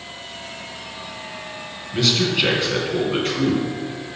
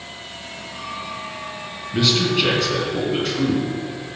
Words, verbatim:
Mister Jackson told the truth.